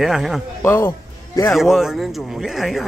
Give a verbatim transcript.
Yeah, yeah. Well, yeah, well, yeah, yeah.